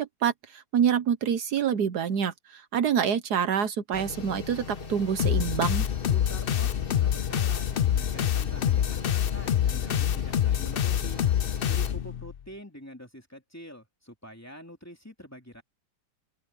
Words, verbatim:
cepat, menyerap nutrisi lebih banyak. Ada nggak ya cara supaya semua itu tetap tumbuh seimbang? Putar otot seperti stretching, teknik pernapasan yang tidak saling menutupi. Beri pupuk rutin dengan dosis kecil supaya nutrisi terbagi rata.